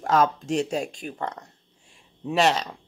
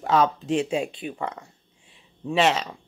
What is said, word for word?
I did that coupon. Now,